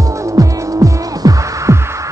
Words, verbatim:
(no speech)